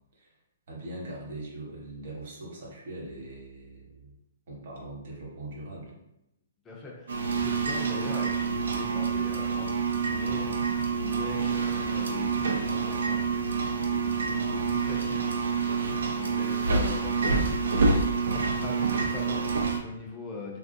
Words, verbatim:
à bien garder sur les ressources actuelles et en parlant de développement durable. Tout à fait. Ce qui est bien d'ailleurs avec ce sujet dans les euh, grandes usines, c'est que ça fait une transition éducative. C'est-à-dire que, euh, pas, notamment au niveau euh,